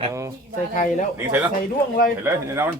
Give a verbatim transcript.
ใส่ไข่แล้วใส่ด้วงเลยใส่เลยแน่นอน